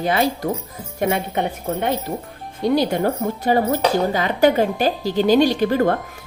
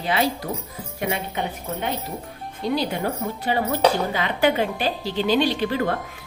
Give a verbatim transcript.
ಆಯಿತು, ಚೆನ್ನಾಗಿ ಕಲಸಿಕೊಂಡಾಯಿತು. ಇನ್ನಿದನ್ನು ಮುಚ್ಚಳ ಮುಚ್ಚಿ ಒಂದು ಅರ್ಧ ಗಂಟೆ ಹೀಗೆ ನೆನೆಲಿಕ್ಕೆ ಬಿಡುವ.